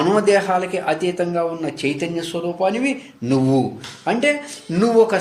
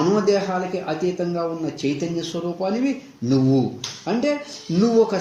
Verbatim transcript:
మనోదేహాలకి అతీతంగా ఉన్న చైతన్య స్వరూపానివి నువ్వు. అంటే నువ్వు ఒక